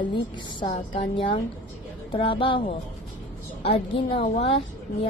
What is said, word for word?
balik sa kanyang trabaho at ginawa niya